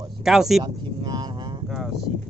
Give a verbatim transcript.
เก้าสิบทีมงานฮะเก้าสิบ